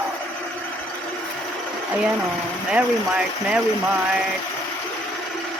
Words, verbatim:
Ayan o, Merry Mart, Merry Mart.